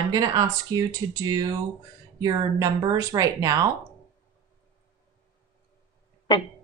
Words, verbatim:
I'm going to ask you to do your numbers right now.